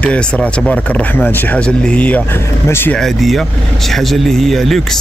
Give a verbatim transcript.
راه تبارك الرحمن شي حاجه اللي هي ماشي عاديه، شي حاجه اللي هي لوكس.